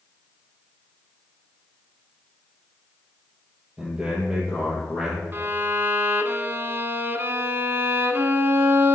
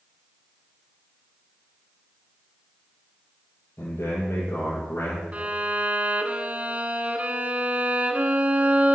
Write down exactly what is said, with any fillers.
And then make our grandpa